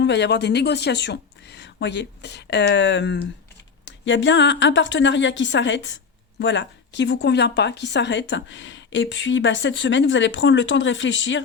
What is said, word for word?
il va y avoir des négociations. Vous voyez, euh, il y a bien un, un partenariat qui s'arrête, voilà, qui ne vous convient pas, qui s'arrête. Et puis, bah, cette semaine, vous allez prendre le temps de réfléchir